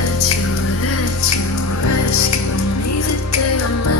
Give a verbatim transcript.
That you, that you rescue me the day I met.